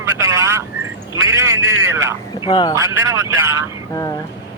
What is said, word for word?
పెట్టాలా మీరే ఎంజాయ్ చేయాలా అందరం వచ్చా